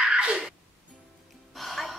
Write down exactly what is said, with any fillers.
I